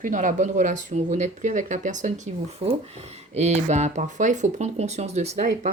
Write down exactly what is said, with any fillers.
plus dans la bonne relation, vous n'êtes plus avec la personne qu'il vous faut. Et ben, parfois, il faut prendre conscience de cela et pas